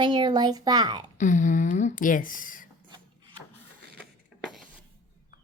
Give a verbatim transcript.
when you're like that. Mm-hmm. Yes.